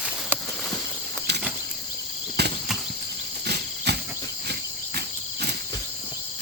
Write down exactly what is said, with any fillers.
(no speech)